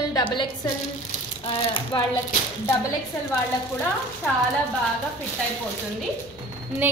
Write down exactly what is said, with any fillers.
Double XL వాళ్ళకి double XL వాళ్ళకి కూడా చాలా బాగా ఫిట్ అయిపోతుంది.